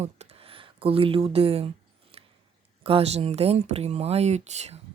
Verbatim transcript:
От, коли люди кожен день приймають